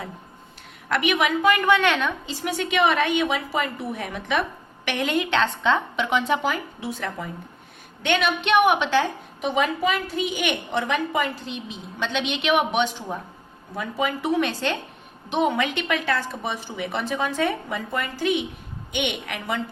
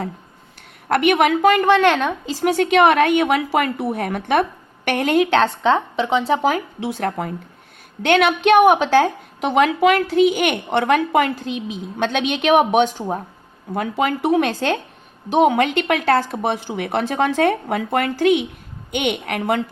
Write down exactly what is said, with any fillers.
अब ये one point one है ना, इसमें से क्या हो रहा है, ये वन पॉइंट टू है, मतलब पहले ही टास्क का, पर कौन सा पॉइंट, दूसरा पॉइंट। देन अब क्या हुआ पता है, तो वन पॉइंट थ्री ए और वन पॉइंट थ्री बी, मतलब ये क्या हुआ, बर्स्ट हुआ। वन पॉइंट टू में से दो मल्टीपल टास्क बर्स्ट हुए, कौन से कौन से, one point three A and one